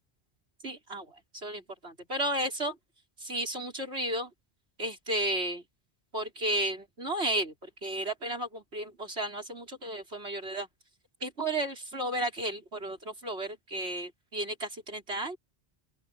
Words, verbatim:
Sí, ah, bueno, eso es lo importante. Pero eso sí hizo mucho ruido, este, porque no él, porque él apenas va a cumplir, o sea, no hace mucho que fue mayor de edad. Es por el flover aquel, por otro flover que tiene casi treinta años.